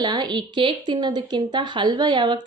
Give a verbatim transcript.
ಈ ಕೇಕ್ ತಿನ್ನೋದಕ್ಕಿಂತ ಹಲ್ವಾ ಯಾವಾಗ